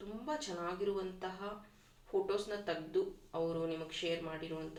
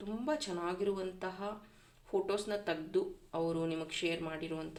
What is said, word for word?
ತುಂಬ ಚೆನ್ನಾಗಿರುವಂತಹ ಫೋಟೋಸ್ನ ತೆಗೆದು ಅವರು ನಿಮಗೆ ಶೇರ್ ಮಾಡಿರುವಂಥದ್ದು.